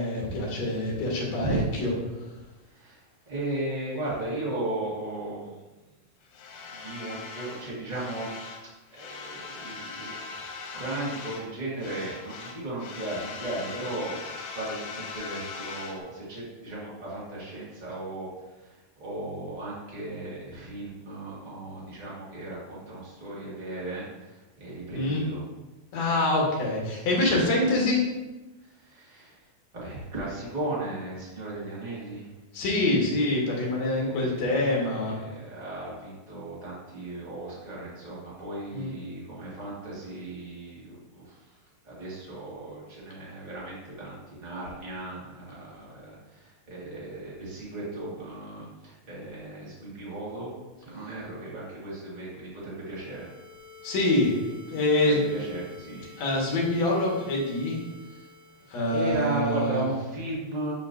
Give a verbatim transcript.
piace, piace parecchio. E, guarda, io, io cioè, diciamo, il cranico del genere, non ti dico non ti piace, magari, però parlo sempre adesso, se c'è diciamo la fantascienza o, o anche film o, diciamo, che raccontano storie vere, e li Mm. prediligo. Ah, ok. E invece il fantasy? Vabbè, classicone, Signore degli Anelli. Sì, sì, per rimanere in quel tema. eh, ha vinto tanti Oscar, insomma, Mm. poi come fantasy uff, adesso ce n'è veramente tanti, Narnia, eh, eh, The Secret of eh, Sleepy Hollow, se non erro, che anche questo è vecchio, ti potrebbe piacere, Sì, potrebbe e, piacerti, sì. uh, Sleepy Hollow è di... Era, guarda, un uh, film